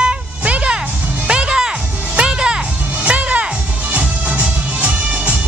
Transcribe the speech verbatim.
Bigger, bigger, bigger, bigger.